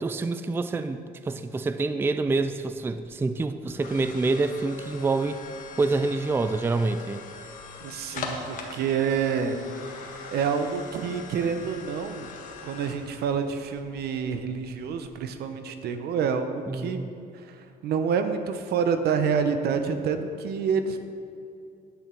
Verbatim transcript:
os filmes que você, tipo assim, você tem medo mesmo, se você sentiu o sentimento de medo, é filme que envolve coisa religiosa, geralmente. Sim, porque é, é algo que, querendo ou não, quando a gente fala de filme religioso, principalmente terror, é algo que não é muito fora da realidade, até do que eles